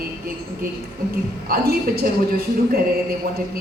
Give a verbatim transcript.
अगली पिक्चर वो जो शुरू करे, they wanted me